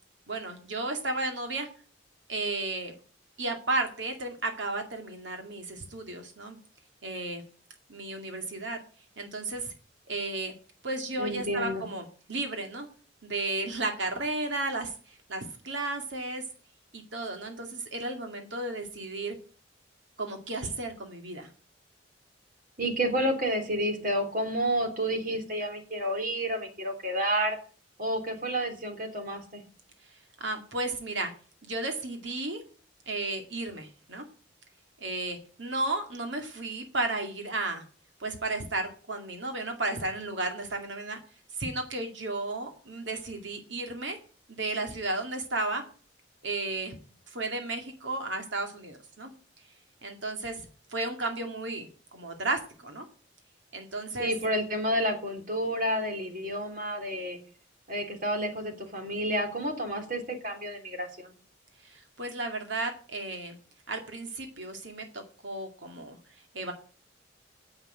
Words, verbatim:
Bueno, yo estaba de novia eh, y aparte ter- acaba de terminar mis estudios, ¿no? Eh, mi universidad. Entonces, eh, pues yo ya estaba Entiendo. como libre, ¿no? De la carrera, las, las clases y todo, ¿no? Entonces era el momento de decidir como qué hacer con mi vida. ¿Y qué fue lo que decidiste? ¿O cómo tú dijiste, ya me quiero ir o me quiero quedar? ¿O qué fue la decisión que tomaste? Ah, pues mira, yo decidí eh, irme, ¿no? Eh, no, no me fui para ir a, pues para estar con mi novio, ¿no? Para estar en el lugar donde está mi novio, ¿no? Sino que yo decidí irme de la ciudad donde estaba, eh, fue de México a Estados Unidos, ¿no? Entonces fue un cambio muy como drástico, ¿no? Sí, Entonces, por el tema de la cultura, del idioma, de, de que estabas lejos de tu familia. ¿Cómo tomaste este cambio de migración? pues la verdad, eh, al principio sí me tocó como evacuar